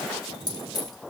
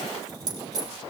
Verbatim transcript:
(no speech)